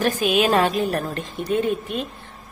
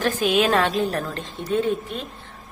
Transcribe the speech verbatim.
Dress ಏನಾಗಲಿಲ್ಲ ನೋಡಿ. ಇದೇ ರೀತಿ